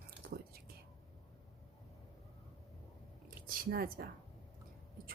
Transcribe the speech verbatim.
보여드릴게요. 이렇게 진하죠?